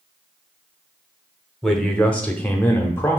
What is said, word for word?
Lady Augusta came in and profited